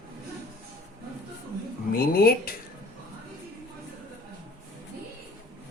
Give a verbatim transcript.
minute